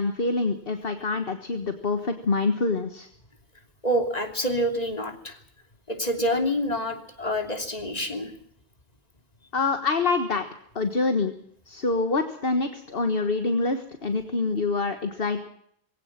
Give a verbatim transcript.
I'm failing if I can't achieve the perfect mindfulness. Oh, absolutely not. It's a journey, not a destination. Uh, I like that, a journey. So, what's the next on your reading list? Anything you are excited?